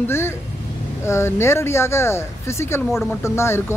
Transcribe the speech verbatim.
வந்து நேரடியாக physical mode மட்டும்தான் இருக்கும்.